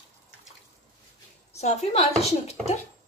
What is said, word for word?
صافي ما غاديش نكثر